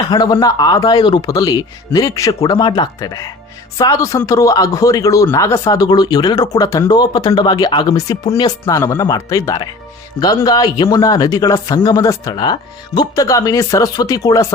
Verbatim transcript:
ಹಣವನ್ನ ಆದಾಯದ ರೂಪದಲ್ಲಿ ನಿರೀಕ್ಷೆ ಕೂಡ ಮಾಡಲಾಗ್ತಾ ಇದೆ. ಸಾಧು ಸಂತರು, ಅಘೋರಿಗಳು, ನಾಗಸಾಧುಗಳು ಇವರೆಲ್ಲರೂ ಕೂಡ ತಂಡೋಪತಂಡವಾಗಿ ಆಗಮಿಸಿ ಪುಣ್ಯ ಸ್ನಾನವನ್ನು ಮಾಡ್ತಾ ಇದ್ದಾರೆ. ಗಂಗಾ ಯಮುನಾ ನದಿಗಳ ಸಂಗಮದ ಸ್ಥಳ. ಗುಪ್ತಗಾಮಿನಿ ಸರಸ್ವತಿ ಕೂಡ